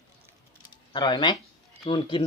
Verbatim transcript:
อร่อยไหมนู่นกิน